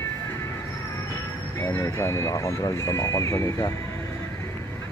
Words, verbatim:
Ayan yung isa, hindi nakakontrol. Dito makakontrol yung isa.